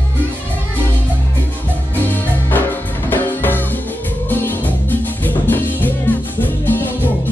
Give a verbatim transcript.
(no speech)